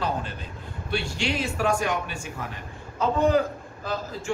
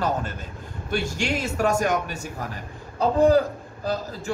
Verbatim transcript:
ना होने दें। तो ये इस तरह से आपने सिखाना है। अब जो